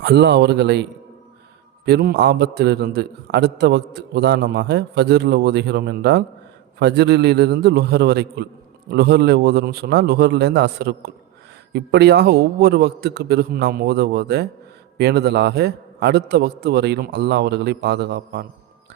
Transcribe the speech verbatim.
அல்லாஹ் அவர்களை பெரும் ஆபத்திலிருந்து அடுத்த வக்த், உதாரணமாக ஃபஜ்ரில் ஓதுகிறோம் என்றால் ஃபஜ்ரிலிருந்து லுஹர் வரைக்குள், லுஹரில் ஓதுறோம்னு சொன்னால் லுஹர்லேருந்து அசருக்குள், இப்படியாக ஒவ்வொரு வக்துக்கு பிறகும் நாம் ஓத ஓத பேணுதலாக அடுத்த வக்து வரையிலும் அல்லாஹ் அவர்களை பாதுகாப்பான்.